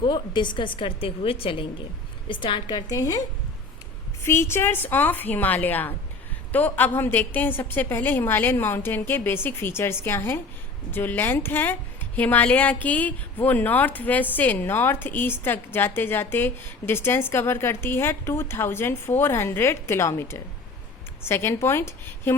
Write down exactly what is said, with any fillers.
को डिस्कस करते हुए चलेंगे। स्टार्ट करते हैं। Features of Himalaya. तो अब हम देखते हैं सबसे पहले हिमालयन माउंटेन के बेसिक फीचर्स क्या हैं। जो लेंथ है हिमालय की वो नॉर्थ वेस्ट से नॉर्थ ईस्ट तक जाते जाते डिस्टेंस कवर करती है two thousand four hundred kilometre. Second point,